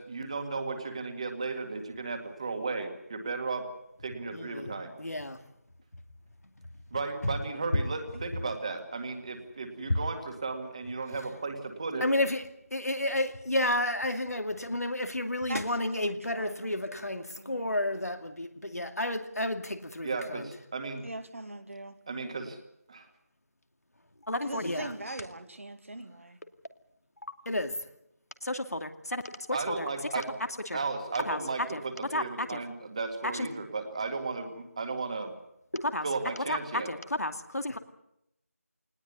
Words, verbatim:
you don't know what you're gonna get later that you're gonna have to throw away. You're better off taking your three at a time. Yeah. Right, but I mean, Herbie, let, think about that. I mean, if, if you're going for some and you don't have a place to put it. I mean, if you, it, it, I, yeah, I think I would. T- I mean, if you're really wanting a better three of a kind score, that would be. But yeah, I would, I would take the three yeah, of a kind. I mean, yeah, that's what I'm gonna do. I mean, because eleven forty. It's the same value on chance anyway. It is. Social folder, seven, sports folder, like, six, I, app switcher, Alice, Clubhouse, like active, WhatsApp, active, that's action. Either, but I don't want to. I don't want to. Clubhouse, WhatsApp, active, Clubhouse, closing. Cl-